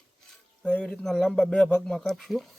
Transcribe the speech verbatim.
એવી રીતના લાંબા બે ભાગમાં કાપશું.